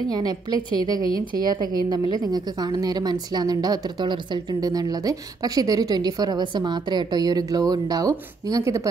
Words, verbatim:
ഞാൻ അപ്ലൈ ചെയ്ത കൈയും ചെയ്യാത്ത കൈയും തമ്മിൽ നിങ്ങൾക്ക് കാണുന്ന നേരം മനസ്സിലാകുന്നുണ്ടാവും എത്രത്തോളം റിസൾട്ട് ഉണ്ട് എന്നുള്ളത്. പക്ഷേ ഇതൊരു ട്വൻറ്റി ഫോർ അവേഴ്സ് മാത്രമേ കേട്ടോ ഈ ഒരു ഗ്ലോ ഉണ്ടാവും. നിങ്ങൾക്കിത്